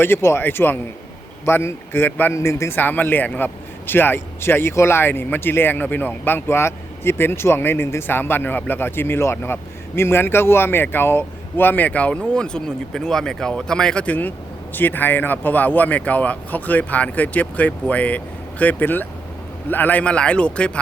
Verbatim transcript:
โดยเฉพาะไอ้ช่วงวันเกิดวันหนึ่งถึงสามวันแรกนะครับเชื้อเชื้ออีโคไลนี่มันจีแรงเนาะพี่น้องบางตัวที่เป็นช่วงในหนึ่งถึงสามวันนะครับแล้วก็ที่มีหลอดนะครับมีเหมือนกับวัวแม่เก่าวัวแม่เก่านู่นซุ่มหนุนอยู่เป็นวัวแม่เก่าทำไมเขาถึงฉีดให้นะครับเพราะว่าวัวแม่เก่าอ่ะเขาเคยผ่านเคยเจ็บเคยป่วยเคยเป็นอะไรมาหลายโรคเคยผ่าน